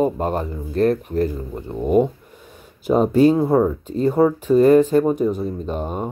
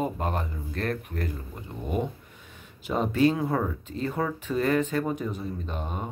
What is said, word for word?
막아주는 게 구해주는 거죠. 자, being hurt. 이 hurt의 세 번째 녀석입니다.